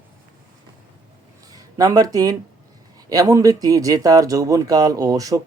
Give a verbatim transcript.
number তিন, এমন ব্যক্তি যে তার যৌবনকাল ও শক্তি